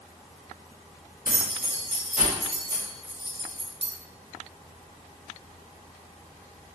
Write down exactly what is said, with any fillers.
(no speech)